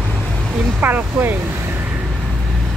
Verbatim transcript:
Impal kue.